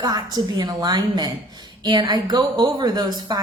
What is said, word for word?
got to be in alignment. And I go over those five